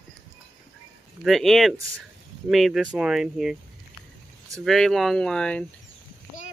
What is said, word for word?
The ants made this line here. It's a very long line.